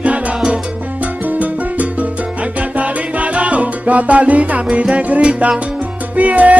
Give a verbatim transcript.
Catalina, mi negrita, bien.